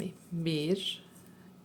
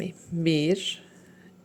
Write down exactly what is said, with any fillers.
bir,